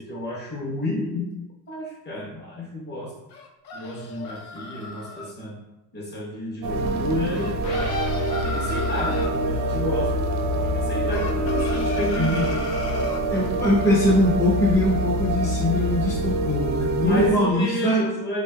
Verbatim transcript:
Eu acho ruim? Acho, cara, acho, gosto. Gosto de geografia, gosto dessa, dessa vida de loucura. Tem que aceitar, né? A gente gosta. Tem que aceitar que a gente tem que Eu, eu percebo um pouco e vejo um pouco de síndrome de Estocolmo, né? Mais ou menos, né?